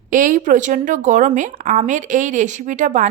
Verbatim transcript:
এই প্রচণ্ড গরমে আমের এই রেসিপিটা বানিয়ে